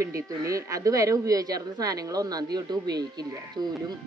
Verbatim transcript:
പിണ്ടിത്തുണി അതുവരെ ഉപയോഗിച്ചിരുന്ന സാധനങ്ങൾ ഒന്നാം തീയതി തൊട്ട് ഉപയോഗിക്കില്ല. ചൂലും